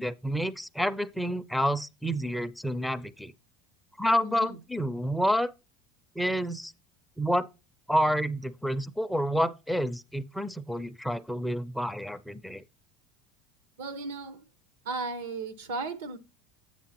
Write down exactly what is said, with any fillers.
that makes everything else easier to navigate. How about you? What is what are the principle or what is a principle you try to live by every day? Well, you know, I try to